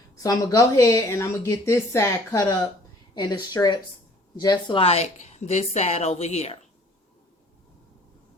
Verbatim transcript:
So I'm going to go ahead and I'm going to get this side cut up in the strips just like this side over here.